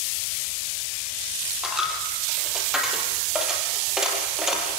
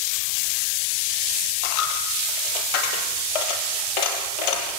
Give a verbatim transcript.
(no speech)